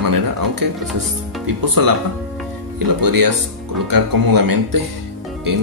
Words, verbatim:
manera, aunque pues es tipo solapa y lo podrías colocar cómodamente